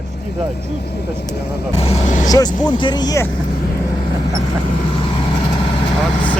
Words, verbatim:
Да, чуть-чуточку я назад. Щось в бункері є. Оце.